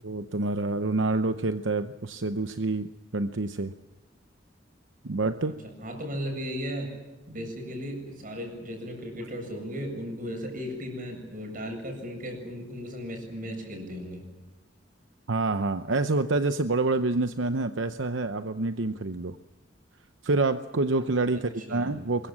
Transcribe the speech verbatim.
वो तुम्हारा रोनाल्डो खेलता है उससे दूसरी कंट्री से। बट अच्छा हाँ, तो मतलब यही है बेसिकली। सारे जितने क्रिकेटर्स होंगे उनको जैसे एक टीम में अ, डालकर फिर उनके उन, उनके संग मैच मैच खेलते होंगे। हाँ हाँ, ऐसे होता है जैसे बड़े बड़े बिजनेसमैन हैं, पैसा है, आप अपनी टीम खरीद लो, फिर आपको जो खिलाड़ी अच्छा। खरीदना है वो